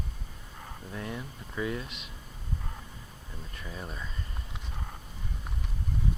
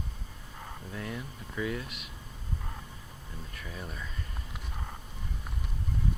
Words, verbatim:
The van, the Prius, and the trailer.